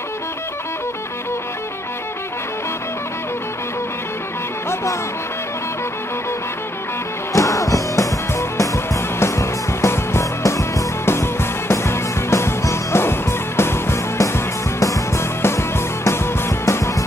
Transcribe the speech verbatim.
(no speech)